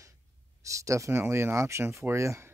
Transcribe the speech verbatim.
it's definitely an option for you.